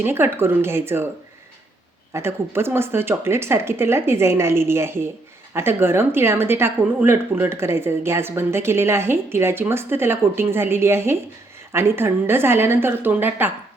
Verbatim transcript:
ने कट करून घ्यायचं. आता खूपच मस्त चॉकलेटसारखी त्याला डिझाईन आलेली आहे. आता गरम तिळामध्ये टाकून उलटपुलट करायचं. गॅस बंद केलेला आहे. तिळाची मस्त त्याला कोटिंग झालेली आहे आणि थंड झाल्यानंतर तोंडात टाक